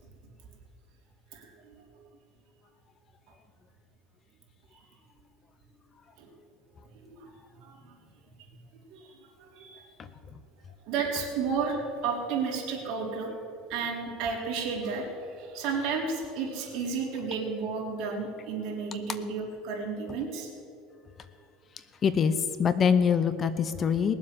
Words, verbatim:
That's more optimistic outlook and I appreciate that. Sometimes it's easy to get bogged down in the negativity of current events. It is, but then you look at history,